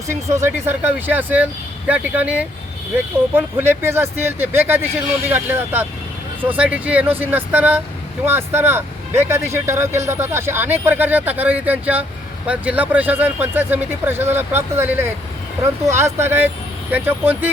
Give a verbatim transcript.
Housing सोसायटीसारखा विषय असेल त्या ठिकाणी ओपन खुले पेज असतील ते बेकायदेशीर नोंदी घातल्या जातात। सोसायटीची एन ओ सी नसताना किंवा असताना बेकायदेशीर ठराव केले जातात। अशा अनेक प्रकारच्या तक्रारी त्यांच्या जिल्हा प्रशासन पंचायत समिती प्रशासनाला प्राप्त झालेल्या आहेत, परंतु आज तागायत त्यांच्या कोणतीही